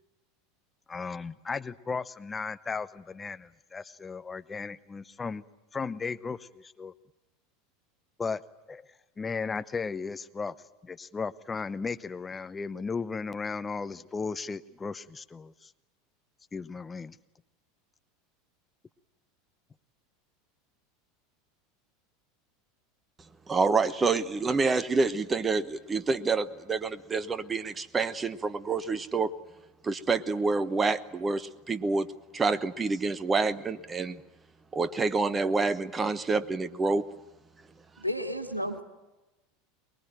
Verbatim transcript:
Um, I just brought some nine thousand bananas. That's the organic ones from, from their grocery store. But man, I tell you, it's rough. It's rough trying to make it around here, maneuvering around all this bullshit grocery stores. Excuse my language. All right. So let me ask you this: You think that you think that they're going to there's going to be an expansion from a grocery store perspective where Wag where people will try to compete against Wegman and or take on that Wegman concept and it grow?